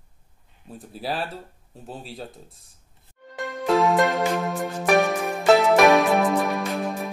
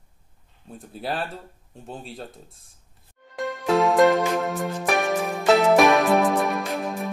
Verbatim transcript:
Muito obrigado, um bom vídeo a todos.